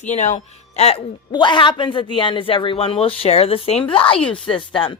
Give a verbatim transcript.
you know, at, what happens at the end is everyone will share the same value system.